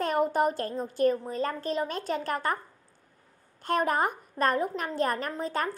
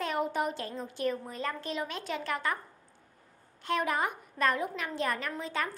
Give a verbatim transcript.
xe ô tô chạy ngược chiều mười lăm ki lô mét trên cao tốc. Theo đó, vào lúc năm giờ năm mươi tám